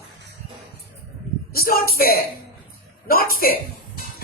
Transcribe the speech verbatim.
It's not fair. Not fair.